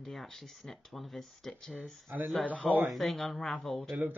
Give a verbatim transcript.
he actually snipped one of his stitches, and so the whole fine. thing unravelled. It looked